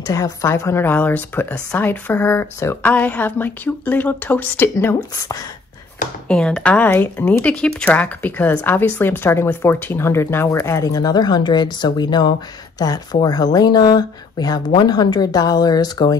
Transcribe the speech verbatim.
to have five hundred dollars put aside for her. So I have my cute little Post-it notes. And I need to keep track because obviously I'm starting with fourteen hundred. Now we're adding another one hundred. So we know that for Helena, we have one hundred dollars going